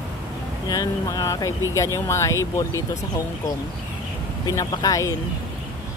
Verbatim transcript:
Yan mga kaibigan, yung mga ibon dito sa Hong Kong. Pinapakain.